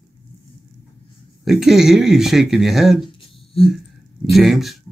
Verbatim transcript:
They can't hear you shaking your head, James.